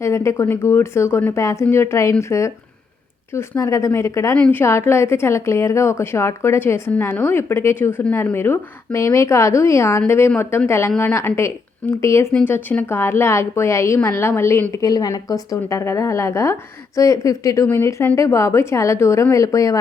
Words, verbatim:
లేదంటే కొన్ని గూడ్స్, కొన్ని ప్యాసింజర్ ట్రైన్స్ చూస్తున్నారు కదా మీరు ఇక్కడ. నేను షార్ట్లో అయితే చాలా క్లియర్గా ఒక షార్ట్ కూడా చేస్తున్నాను, ఇప్పటికే చూస్తున్నారు మీరు. మేమే కాదు, ఈ ఆన్ ద వే మొత్తం తెలంగాణ అంటే టీఎస్ నుంచి వచ్చిన కార్లే ఆగిపోయాయి. మళ్ళీ మళ్ళీ ఇంటికి వెళ్ళి వెనక్కి వస్తూ ఉంటారు కదా, అలాగా. సో ఫిఫ్టీ టూ మినిట్స్ అంటే బాబోయ్ చాలా దూరం వెళ్ళిపోయేవాళ్ళు.